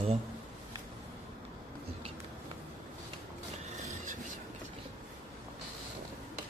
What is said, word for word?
이렇게